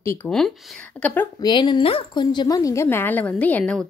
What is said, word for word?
ஒட்டிக்கும். அதுக்கப்புறம் வேணும்னா கொஞ்சமாக நீங்கள் மேலே வந்து எண்ணெய் ஊற்றி